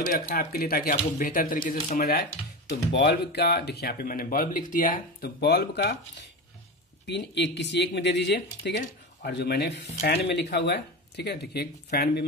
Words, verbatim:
रखा है आपके लिए ताकि आपको बेहतर तरीके से समझ आए। तो बल्ब का देखिए यहाँ पे मैंने बल्ब लिख दिया है, तो बल्ब का पिन एक किसी एक में दे दीजिए, ठीक है। और जो मैंने फैन में लिखा हुआ है, ठीक है, देखिए फैन भी